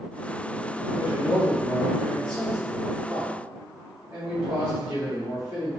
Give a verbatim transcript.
With a normal car, it sensitive to pop, and we pause to give it a more fitting